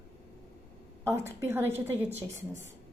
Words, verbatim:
Artık bir harekete geçeceksiniz.